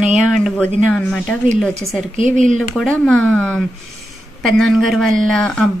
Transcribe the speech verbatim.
అన్నయ్య అండ్ వదిన అన్నమాట. వీళ్ళు వచ్చేసరికి వీళ్ళు కూడా మా పెద్దనాన్నగారు వాళ్ళ